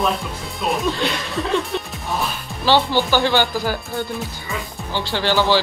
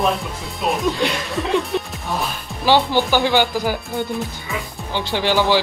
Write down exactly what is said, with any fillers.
Pelastukset tuossa. No, mutta hyvä, että se löytyi nyt. Onko se vielä voimassa?